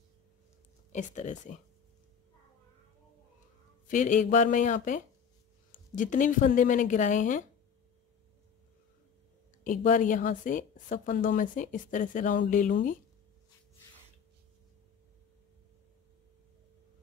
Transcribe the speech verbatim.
इस तरह से। फिर एक बार मैं यहाँ पे जितने भी फंदे मैंने गिराए हैं, एक बार यहाँ से सब फंदों में से इस तरह से राउंड ले लूँगी।